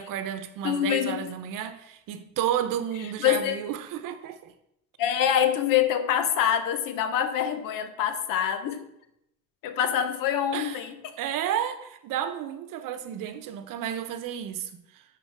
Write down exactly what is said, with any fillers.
acorda tipo umas Tu dez vê horas da manhã e todo mundo já você viu. é, aí tu vê teu passado, assim, dá uma vergonha do passado. Meu passado foi ontem. É, dá muito. Eu falo assim, gente, eu nunca mais vou fazer isso.